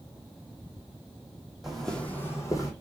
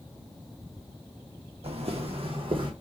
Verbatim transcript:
(no speech)